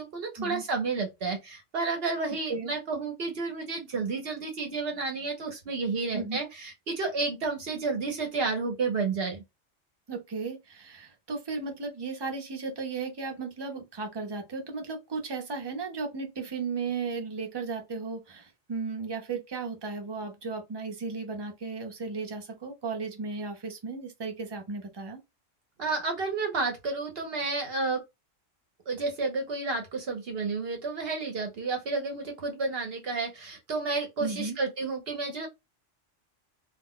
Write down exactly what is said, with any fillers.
को ना थोड़ा हुँ, समय लगता है। पर अगर वही ओके। मैं कहूँ कि जो मुझे जल्दी-जल्दी चीज़ें बनानी है तो उसमें यही हुँ, रहता हुँ, है कि जो एकदम से जल्दी से तैयार होके बन जाए। ओके। तो फिर मतलब ये सारी चीज़ें तो ये है कि आप मतलब खाकर जाते हो, तो मतलब कुछ ऐसा है ना जो अपने टिफ़िन में लेकर जाते हो? हुँ, या फिर क्या होता है वो आप जो अपना इज़िली बना के उसे ले जा सको कॉलेज में या ऑफ़िस में, जिस तरीके से आपने बताया? अ, अगर मैं बात करूँ तो मैं अ जैसे अगर कोई रात को सब्जी बनी हुई है तो वह ले जाती हूँ, या फिर अगर मुझे खुद बनाने का है तो मैं हुँ, कोशिश हुँ। करती हूँ कि मैं जो